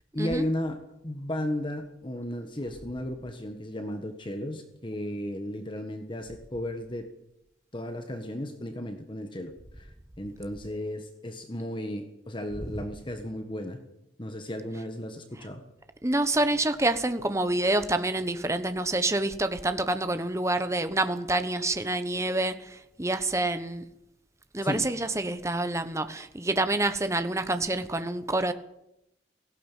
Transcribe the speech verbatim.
Y hay Ujú. una banda, una, sí, es como una agrupación que se llama Dochelos, que literalmente hace covers de todas las canciones únicamente con el cello. Entonces es muy, o sea, la música es muy buena. No sé si alguna vez la has escuchado. No son ellos que hacen como videos también en diferentes, no sé, yo he visto que están tocando con un lugar de una montaña llena de nieve y hacen, me parece que Sí, ya sé que estás hablando, y que también hacen algunas canciones con un coro